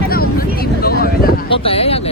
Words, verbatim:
即係我們掂到佢咋。我第一日嚟。